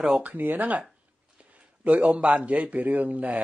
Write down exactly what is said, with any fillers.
รกគ្នាហ្នឹងដោយអ៊ំបាននិយាយពីរឿង